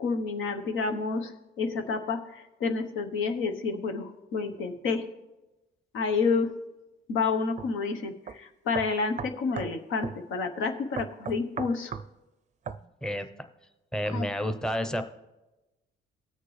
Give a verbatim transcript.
culminar, digamos, esa etapa de nuestras vidas y decir, bueno, lo intenté. Ahí va uno, como dicen, para adelante como el elefante, para atrás y para coger impulso. Epa, me, me ha gustado esa